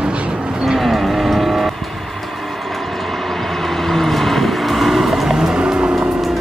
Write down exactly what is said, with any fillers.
(no speech)